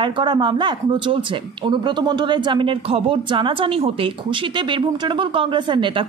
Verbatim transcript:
দায়ের করা মামলা এখনো চলছে। অনুব্রত মণ্ডলের জামিনের খবর জানাজানি হতে খুশিতে বীরভূম তৃণমূল কংগ্রেসের নেতা